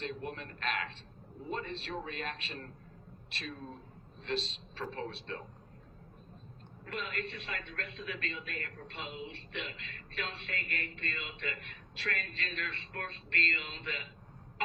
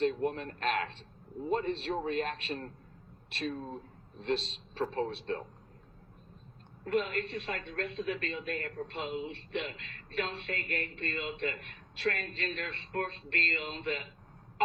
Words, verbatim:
a Woman Act. What is your reaction to this proposed bill? Well, it's just like the rest of the bill they have proposed, the Don't Say Gay bill, the transgender sports bill, the